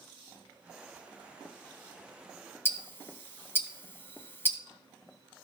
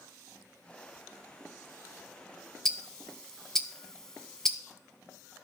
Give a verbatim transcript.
(no speech)